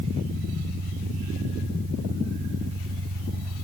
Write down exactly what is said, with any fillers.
(no speech)